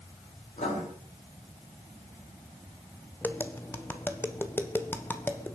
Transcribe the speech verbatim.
(no speech)